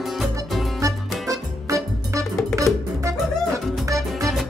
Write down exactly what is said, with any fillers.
(no speech)